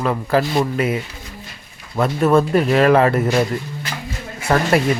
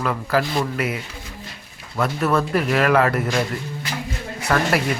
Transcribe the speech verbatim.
நம் கண் முன்னே வந்து வந்து நிழலாடுகிறது. சண்டையின்